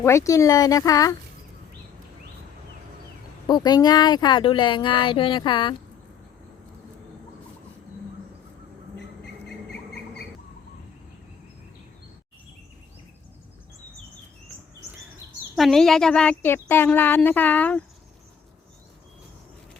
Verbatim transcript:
ไว้กินเลยนะคะปลูกง่ายๆค่ะดูแลง่ายด้วยนะคะวันนี้ยายจะมาเก็บแตงร้านนะคะ